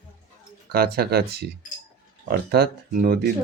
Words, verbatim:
কাছাকাছি অর্থাৎ নদীর